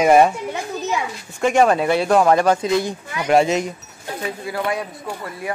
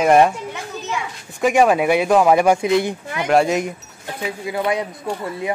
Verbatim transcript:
इसका क्या बनेगा? ये तो हमारे पास ही रहेगी, घबरा जाएगी। अच्छा इसको भाई अब इसको खोल लिया।